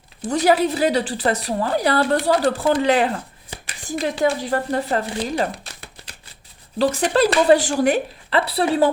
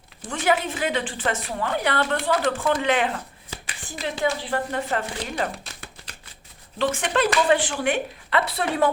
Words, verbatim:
Vous y arriverez de toute façon, hein. Il y a un besoin de prendre l'air. Signe de terre du vingt-neuf avril. Donc, c'est pas une mauvaise journée, absolument